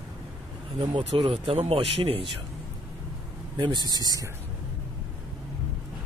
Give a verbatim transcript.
همه موتور، همه ماشینه اینجا، نمیشه چیز کرد.